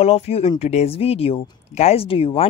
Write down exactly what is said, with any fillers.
all of you in today's video. Guys, do you want